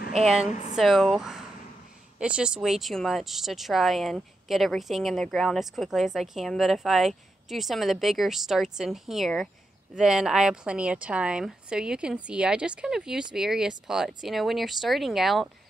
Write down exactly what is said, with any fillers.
And so it's just way too much to try and get everything in the ground as quickly as I can. But if I do some of the bigger starts in here, then I have plenty of time. So you can see I just kind of use various pots. You know, when you're starting out,